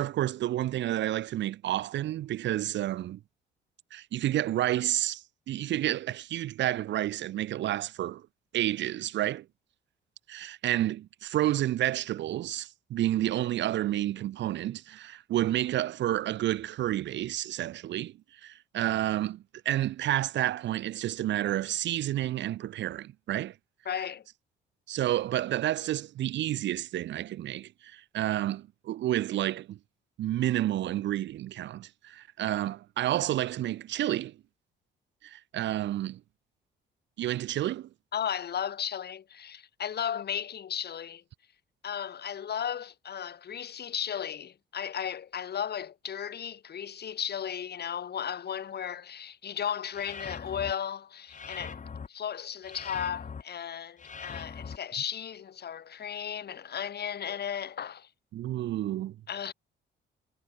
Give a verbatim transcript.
of course, the one thing that I like to make often, because um, you could get rice, you could get a huge bag of rice and make it last for ages, right? And frozen vegetables, being the only other main component, would make up for a good curry base, essentially. Um, and past that point, it's just a matter of seasoning and preparing, right? Right. So, but th- that's just the easiest thing I can make um, with like minimal ingredient count. Um, I also like to make chili. Um, you into chili? Oh, I love chili. I love making chili. Um, I love uh, greasy chili. I, I, I love a dirty, greasy chili, you know, one, one where you don't drain the oil and it floats to the top, and uh, it's got cheese and sour cream and onion in it. Ooh. Uh,